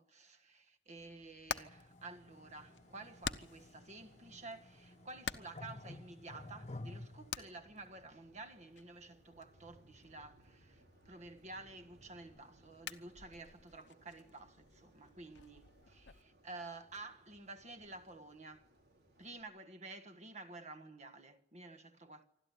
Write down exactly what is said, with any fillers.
E allora, quale fu anche questa semplice? Quale fu la causa immediata dello scoppio della prima guerra mondiale nel millenovecentoquattordici? La proverbiale goccia nel vaso, di goccia che ha fatto traboccare il vaso, insomma. Quindi uh, A, l'invasione della Polonia, prima, ripeto, prima guerra mondiale, millenovecentoquattordici.